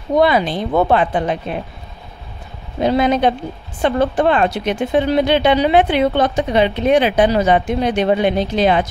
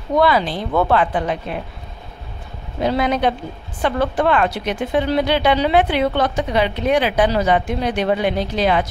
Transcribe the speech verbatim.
हुआ नहीं, वो बात अलग है। फिर मैंने कब सब लोग तब आ चुके थे। फिर मैं रिटर्न में थ्री ओ क्लॉक तक घर के लिए रिटर्न हो जाती हूँ। मेरे देवर लेने के लिए आ